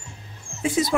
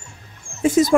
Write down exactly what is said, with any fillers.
This is